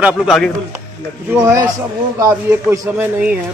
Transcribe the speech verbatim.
आप लोग आगे जो है सब होगा, अब ये कोई समय नहीं है।